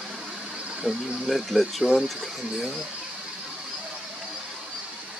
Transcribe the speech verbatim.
Comme une lettre là-dessus, tu crânes bien.